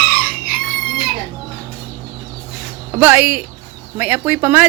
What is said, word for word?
Aba, ay may apoy pa, Mad.